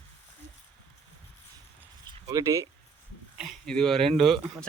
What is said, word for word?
ఒకటి, ఇదిగో రెండు.